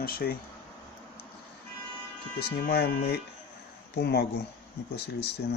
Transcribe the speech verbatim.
нашей. Только снимаем мы бумагу непосредственно.